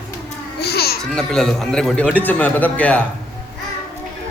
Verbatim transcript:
చిన్న పిల్లలు అందరికి వడ్డీ వడ్డించమ్మా పెద్దప్పకే